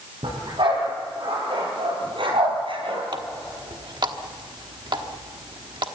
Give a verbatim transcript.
(no speech)